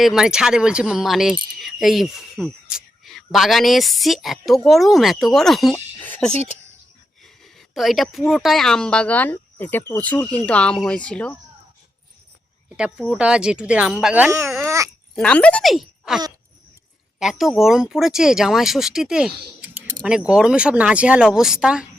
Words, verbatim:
মানে ছাদে বলছি মানে এই বাগানে এসছি, এত গরম এত গরম। তো এটা পুরোটাই আম বাগান, এটা প্রচুর কিন্তু আম হয়েছিল। এটা পুরোটা জেঠুদের আম বাগান। নামবে তুমি? এত গরম পড়েছে জামাই ষষ্ঠীতে, মানে গরমে সব নাজেহাল অবস্থা।